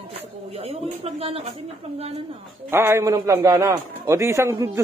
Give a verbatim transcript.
Ayoko yung planggana kasi may planggana na ako. Ah, ayaw mo ng planggana. O di isang